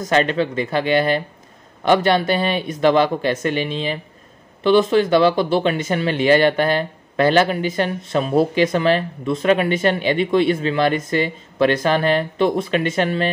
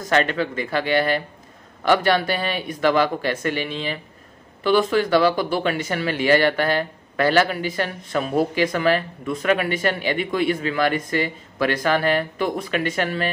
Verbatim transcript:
Side effect देखा गया है। अब जानते हैं इस दवा को कैसे लेनी है। तो दोस्तों इस दवा को दो कंडीशन में लिया जाता है। पहला कंडीशन संभोग के समय, दूसरा कंडीशन यदि कोई इस बीमारी से परेशान है तो उस कंडीशन में